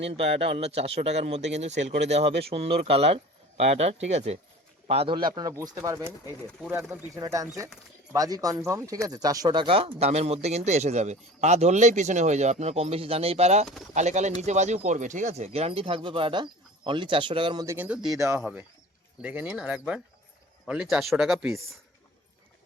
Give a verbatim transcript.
দিন পায়রাটা অন্য চারশো টাকার মধ্যে কিন্তু সেল করে দেওয়া হবে। সুন্দর কালার পায়রাটার, ঠিক আছে। পা ধরলে আপনারা বুঝতে পারবেন, এই যে পুরো একদম পিছনে টানছে, বাজি কনফার্ম, ঠিক আছে। চারশো টাকা দামের মধ্যে কিন্তু এসে যাবে, পা ধরলেই পিছনে হয়ে যাবে। আপনারা কম বেশি জানেন এই পায়রা কালে কালে নিচে বাজিও করবে, ঠিক আছে, গ্যারান্টি থাকবে। পায়রাটা অনলি চারশো টাকার মধ্যে কিন্তু দিয়ে দেওয়া হবে। দেখে নিন আর একবার, অনলি চারশো টাকা পিস।